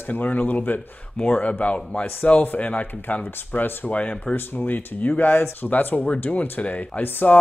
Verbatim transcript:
can learn a little bit more about myself, and I can kind of express who I am personally to you guys. So that's what we're doing today. I saw